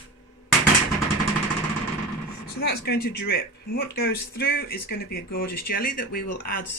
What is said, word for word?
So that's going to drip, and what goes through is going to be a gorgeous jelly that we will add